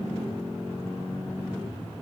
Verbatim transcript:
(no speech)